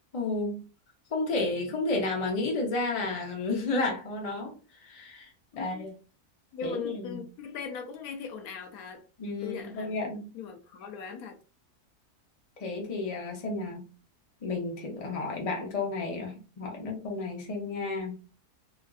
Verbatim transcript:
Ồ, không thể không thể nào mà nghĩ được ra là là có nó. Đây, Nhưng mà thế thì ừ, cái tên nó cũng nghe thấy ồn ào thật, công ừm, nhận công là, nhận. nhưng mà khó đoán thật. Thế thì à, xem nào. Mình thử hỏi bạn câu này, hỏi nó câu này xem nha.